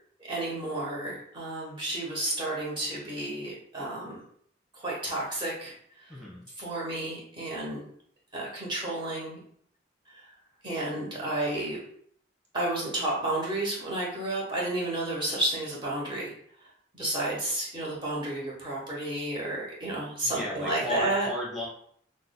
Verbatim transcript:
anymore. Um, she was starting to be um, quite toxic Mhm. for me and uh, controlling, and I I wasn't taught boundaries when I grew up. I didn't even know there was such thing as a boundary besides, you know, the boundary of your property or, you know, Yeah, something like like hard that. hard